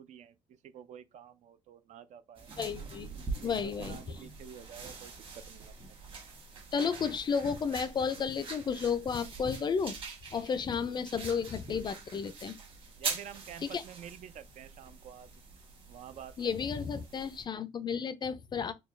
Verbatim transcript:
जरूरी है, किसी को कोई काम हो तो ना जा पाए, वही वही वही आगे पीछे भी हो जाएगा, कोई दिक्कत नहीं है अपने चलो कुछ लोगों को मैं कॉल कर लेती हूँ, कुछ लोगों को आप कॉल कर लो और फिर शाम में सब लोग इकट्ठे ही बात कर लेते हैं। या फिर हम कैंपस में मिल भी सकते हैं शाम को, आज वहाँ बात ये भी कर सकते हैं, शाम को मिल लेते हैं फिर आप